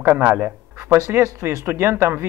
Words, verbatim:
канале. Впоследствии студентам